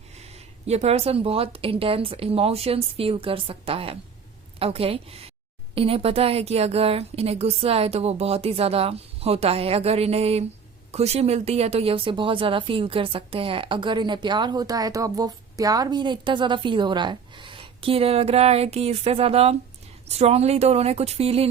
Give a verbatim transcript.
ये पर्सन बहुत intense emotions feel कर सकता है। Okay okay? इन्हें पता है कि अगर इन्हें गुस्सा आए तो वो बहुत ही ज्यादा होता है, अगर इन्हें खुशी मिलती है तो ये उसे बहुत ज्यादा फील कर सकते हैं, अगर इन्हें प्यार होता है तो अब वो प्यार भी इन्हें इतना ज्यादा फील हो रहा है कि लग रहा है कि इससे ज्यादा स्ट्रांगली तो उन्होंने कुछ फील ही